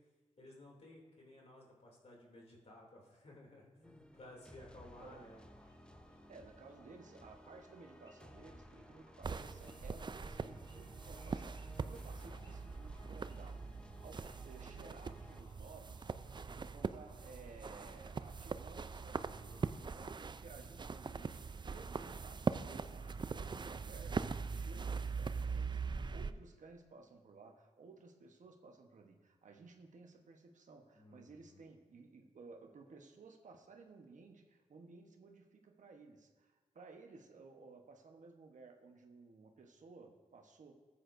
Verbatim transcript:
eles não têm, que nem a nossa capacidade de meditar para se acalmar, né? É, no caso deles, a parte da meditação deles, que muito parece, é ao fazer chegar aquilo novo, é que ajuda outros cães passam por lá, outras pessoas passam por ali. A gente não tem essa percepção, hum. mas eles têm. E, e uh, por pessoas passarem no ambiente, o ambiente se modifica para eles. Para eles, uh, uh, passar no mesmo lugar onde uma pessoa passou